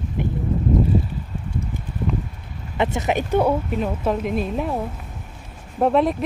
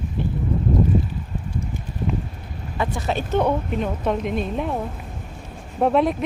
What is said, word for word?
Ayun. At saka ito oh, pinutol din nila oh. Babalik din.